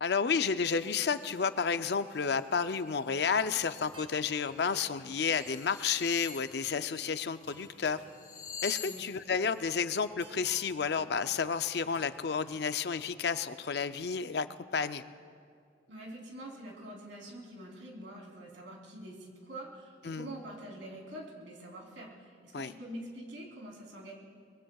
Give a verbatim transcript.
Alors oui, j'ai déjà vu ça, tu vois, par exemple, à Paris ou Montréal, certains potagers urbains sont liés à des marchés ou à des associations de producteurs. Est-ce que tu veux d'ailleurs des exemples précis ou alors bah, savoir ce qui rend la coordination efficace entre la ville et la campagne? Ouais, effectivement, c'est la coordination qui m'intrigue. Moi, je voudrais savoir qui décide quoi et Hmm, comment on partage les récoltes ou les savoir-faire. Est-ce que tu oui. peux m'expliquer comment ça s'organise?